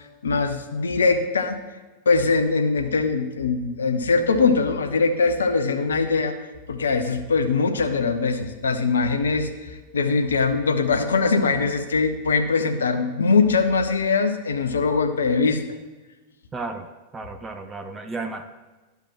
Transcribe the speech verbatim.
más directa, pues en, en, en, en cierto punto, ¿no? Más directa de establecer una idea, porque a veces, pues muchas de las veces, las imágenes, definitivamente, lo que pasa con las imágenes es que pueden presentar muchas más ideas en un solo golpe de vista. Claro, claro, claro, claro. Y además,